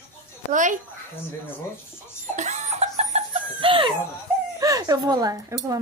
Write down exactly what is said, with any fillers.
Oi? Eu vou lá, eu vou lá.